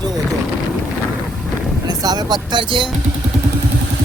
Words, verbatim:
જો જો અને સામે પથ્થર છે.